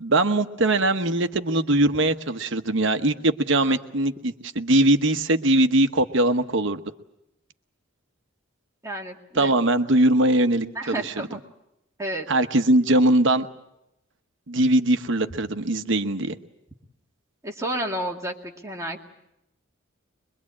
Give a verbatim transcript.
Ben muhtemelen millete bunu duyurmaya çalışırdım ya. İlk yapacağım etkinlik işte D V D ise D V D'yi kopyalamak olurdu. Yani tamamen duyurmaya yönelik çalışırdım. Evet. Herkesin camından D V D fırlatırdım izleyin diye. E sonra ne olacak peki hani?